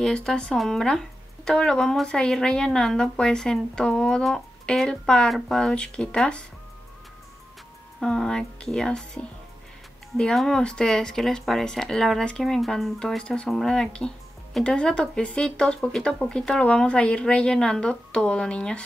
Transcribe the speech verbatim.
y esta sombra. Todo lo vamos a ir rellenando pues en todo el párpado, chiquitas. Aquí así. Díganme ustedes qué les parece. La verdad es que me encantó esta sombra de aquí. Entonces a toquecitos, poquito a poquito lo vamos a ir rellenando todo, niñas.